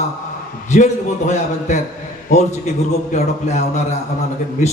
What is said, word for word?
जियड़ बो दोया बनते और चिकी गुरु गोमके अडक ले ओना रा ओना लगे